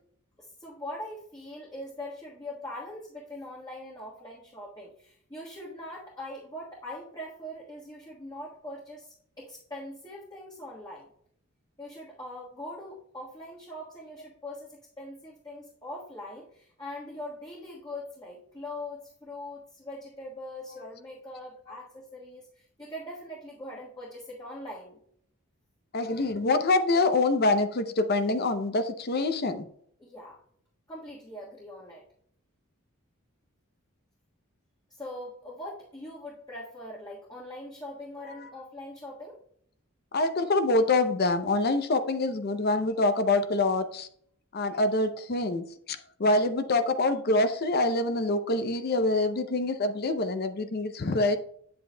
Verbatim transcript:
So what I feel is there should be a balance between online and offline shopping. You should not I What I prefer is you should not purchase expensive things online. You should uh, go to offline shops and you should purchase expensive things offline, and your daily goods like clothes, fruits, vegetables, your makeup, accessories, you can definitely go ahead and purchase it online. Agreed. Both have their own benefits depending on the situation. Yeah, completely agree on it. So what you would prefer, like online shopping or an offline shopping? I prefer both of them. Online shopping is good when we talk about clothes and other things. While if we talk about grocery, I live in a local area where everything is available and everything is fresh